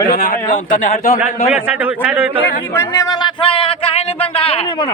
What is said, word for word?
तने हट जाओ तने हट जाओ साइड साइड बनने वाला था यहाँ काहे नहीं बन रहा है।